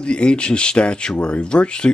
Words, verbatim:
The ancient statuary, virtually